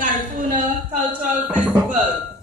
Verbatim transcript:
Typhoon Cultural Festival.